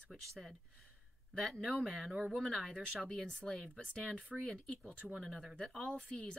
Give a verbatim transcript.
which said, That no man or woman either shall be enslaved, but stand free and equal to one another, that all fees